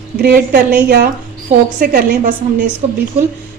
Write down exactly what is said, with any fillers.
great कर लें या फोक से कर लें, बस हमने इसको बिल्कुल